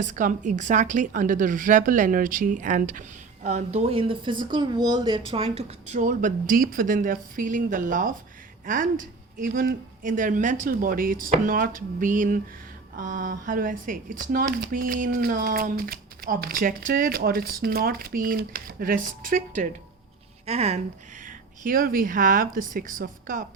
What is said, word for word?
has come exactly under the rebel energy, and uh, though in the physical world they're trying to control, but deep within they're feeling the love, and even in their mental body it's not been uh, how do I say it's not been um, objected, or it's not been restricted. And here we have the Six of Cups.